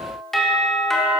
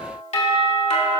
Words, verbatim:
(no speech)